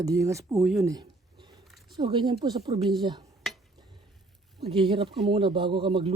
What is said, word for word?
Dingas po yun eh. So ganyan po sa probinsya. Maghihirap ka muna bago ka magluto.